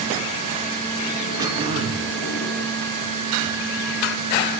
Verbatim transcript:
(no speech)